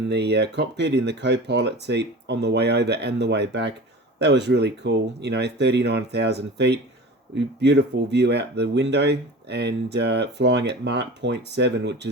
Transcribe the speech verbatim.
in the uh, cockpit, in the co-pilot seat on the way over and the way back. That was really cool. You know, thirty-nine thousand feet, beautiful view out the window, and uh, flying at Mach zero point seven, which is